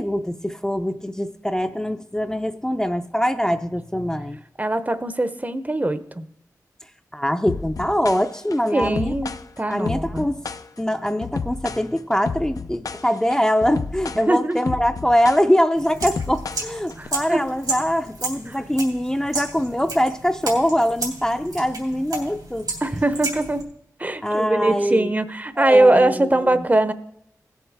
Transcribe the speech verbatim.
pergunta, se for muito indiscreta, não precisa me responder, mas qual a idade da sua mãe? Ela tá com sessenta e oito. Ah, então tá ótima, né? A minha, Sim, tá a minha tá nova. com, não, a minha tá com setenta e quatro e, e cadê ela? Eu voltei a morar com ela e ela já casou. Fora, ela já, como diz aqui em Minas, já comeu pé de cachorro, ela não para em casa um minuto. Que Ai, bonitinho. Ah, eu, eu acho tão bacana.